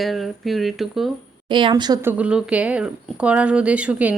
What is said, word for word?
পিউরিটুকু এই আমসত্ত্বগুলোকে কড়া রোদে শুকিয়ে